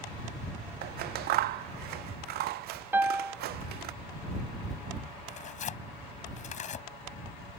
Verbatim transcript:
(no speech)